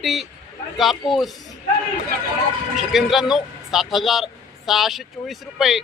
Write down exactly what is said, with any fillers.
कापूस मित्रांनो सात हजार सहाशे चोवीस रुपये